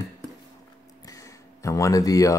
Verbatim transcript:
And one of the uh,